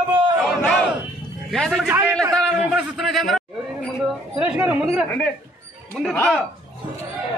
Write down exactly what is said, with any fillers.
సురేష్ గారు ముందుకు రండి. ముందుకు